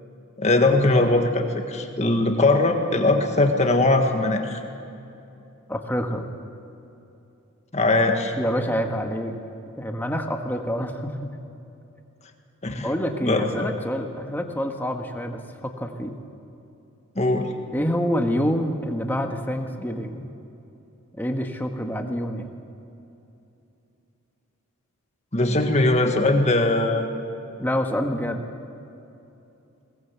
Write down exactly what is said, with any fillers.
آه، ده ممكن يلخبطك على فكرة. القارة الأكثر تنوعا في المناخ. افريقيا. عاش. يا باشا عيب عليك، مناخ افريقيا. اقول لك ايه، لا اسالك صح. سؤال اسالك سؤال صعب شويه بس فكر فيه. قول. ايه هو اليوم اللي بعد ثانكس جيفينج؟ عيد الشكر بعد يومين. ده شكله يبقى سؤال. آه، لا هو سؤال بجد.